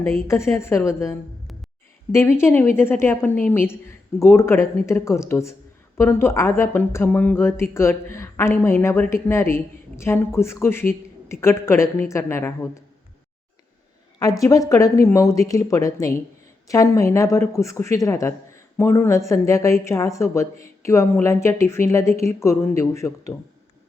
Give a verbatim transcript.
मंडळी, कसे आहात सर्वजण? देवीच्या नैवेद्यासाठी आपण नेहमीच गोड कडकणी तर करतोच, परंतु आज आपण खमंग तिखट आणि महिनाभर टिकणारी छान खुसखुशीत तिखट कडकणी करणार आहोत. अजिबात कडकणी मऊ देखील पडत नाही, छान महिनाभर खुसखुशीत राहतात. म्हणूनच संध्याकाळी चहासोबत किंवा मुलांच्या टिफिनला देखील करून देऊ शकतो.